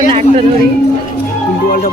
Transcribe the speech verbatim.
একটা ধরি।